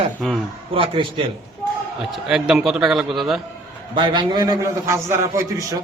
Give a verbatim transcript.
হুম পুরা ক্রিস্টাল। আচ্ছা একদম কত টাকা লাগবে দাদা? ভাই ভাঙ্গি ভাই না গেলে তো পাঁচ হাজার আর পঁয়ত্রিশশো।